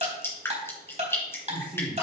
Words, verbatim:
Enfim.